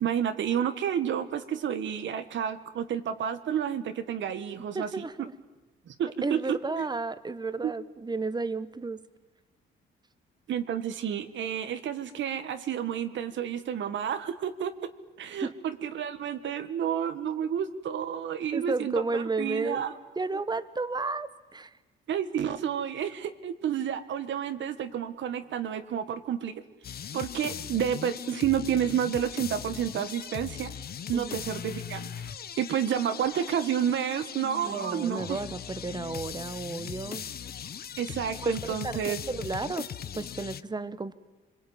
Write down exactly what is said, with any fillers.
Imagínate, y uno que yo, pues que soy acá hotel papás, pero la gente que tenga hijos o así. Es verdad, es verdad, tienes ahí un plus. Entonces sí, eh, el caso es que ha sido muy intenso y estoy mamada, porque realmente no, no me gustó y me Estás siento como el meme, perdida. yo no aguanto más. Ay, sí, soy. Entonces ya últimamente estoy como conectándome como por cumplir. Porque de, si no tienes más del ochenta por ciento de asistencia, no te certifican. Y pues ya me aguanté casi un mes, no, No, no no. lo vas a perder ahora, obvio. Exacto, ¿Puedes conectar en el entonces, celular o pues tienes que estar en el computador?